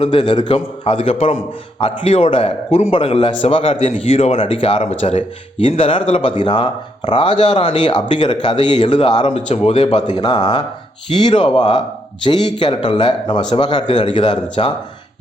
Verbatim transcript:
நெருக்கம். அதுக்கப்புறம் அட்லியோட குறும்படங்களில் சிவகார்த்திகேயன் ஹீரோவை நடிக்க ஆரம்பித்தார். இந்த நேரத்தில் பார்த்தீங்கன்னா ராஜாராணி அப்படிங்கிற கதையை எழுத ஆரம்பித்த போதே பார்த்தீங்கன்னா ஹீரோவாக ஜெய் கேரக்டரில் நம்ம சிவகார்த்திகேயன் நடிக்க தான் இருந்துச்சான்.